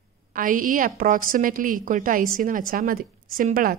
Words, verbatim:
I E approximately equal to I C എന്ന് വെച്ചാൽ മതി. സിമ്പിളാണ്.